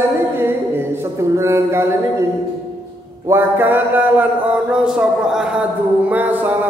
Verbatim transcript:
niki setunggalan kali niki wa kana lan ana sapa ahaduma salah